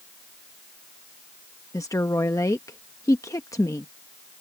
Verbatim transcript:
Mister Roylake, he kicked me.